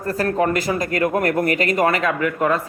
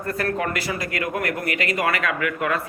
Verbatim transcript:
কন্ডিশনটা কীরকম, এবং এটা কিন্তু অনেক আপডেট করা